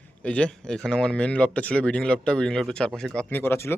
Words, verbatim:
এই যে এখানে আমার মেন লকটা ছিল, ব্রিডিং লকটা। ব্রিডিং লকটা চারপাশে গাঁথনি করা ছিল।